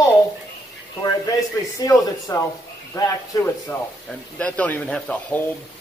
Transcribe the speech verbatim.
hole to where it basically seals itself back to itself. And that don't even have to hold